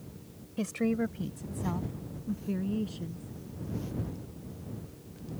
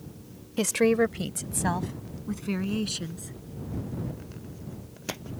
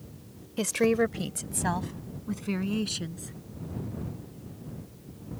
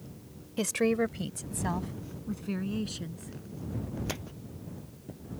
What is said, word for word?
History repeats itself with variations.